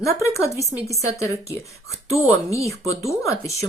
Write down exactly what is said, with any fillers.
Наприклад, вісімдесяті роки. Хто міг подумати, що